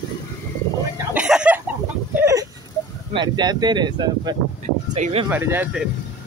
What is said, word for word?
मर जाते रे सब, सही में मर जाते।